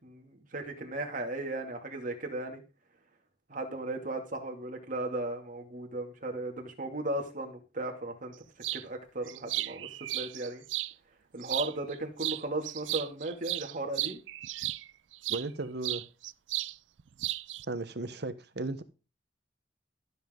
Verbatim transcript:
شاكك ان هي حقيقية يعني او حاجة زي كده يعني، لحد ما لقيت واحد صاحبك بيقول لك لا ده موجودة، مش عارف ده مش موجودة اصلا وبتاع، فرحت انت شكيت اكتر لحد ما بصيت لقيت يعني الحوار ده ده كان كله خلاص مثلا مات يعني، ده حوار قديم. ما اللي انت بتقوله ده، انا مش مش فاكر ايه اللي انت